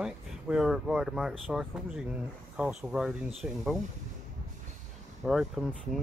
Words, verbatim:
We're at Ryder Motorcycles in Castle Road in Sittingbourne. We're open from